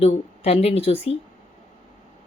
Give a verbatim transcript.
తండ్రిని చూసి